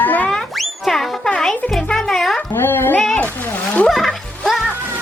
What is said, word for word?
네. 자, 사탕 아이스크림 사왔나요? 네. 네. 우와.